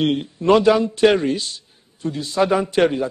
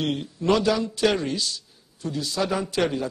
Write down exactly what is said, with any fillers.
the northern terrace to the southern terrace.